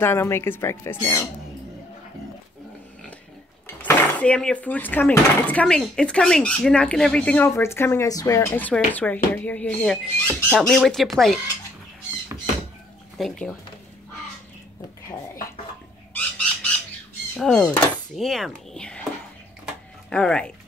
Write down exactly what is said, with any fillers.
Don will make his breakfast now. Sam, your food's coming. It's coming. It's coming. You're knocking everything over. It's coming, I swear. I swear, I swear. Here, here, here, here. Help me with your plate. Thank you. Okay. Oh, Sammy. All right.